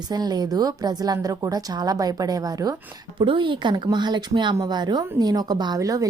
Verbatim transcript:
లేదు, ప్రజలందరూ కూడా చాలా భయపడేవారు. అప్పుడు ఈ కనక మహాలక్ష్మి అమ్మవారు నేను ఒక బావిలో